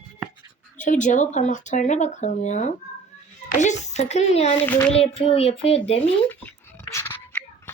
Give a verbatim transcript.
Şöyle cevap anahtarına bakalım ya. Ayrıca sakın yani böyle yapıyor yapıyor demeyin.